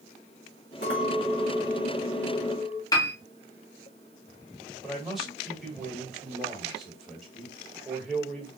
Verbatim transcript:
But I mustn't keep him waiting too long, said Frenchby, or he'll re